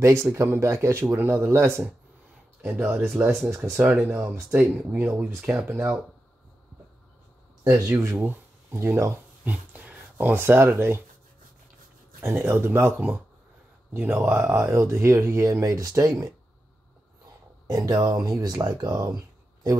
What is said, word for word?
basically coming back at you with another lesson. And uh, this lesson is concerning um, a statement. You know, we was camping out as usual, you know, on Saturday. And the Elder Malcolm, you know, our, our elder here, he had made a statement. And um, he was like, um, it was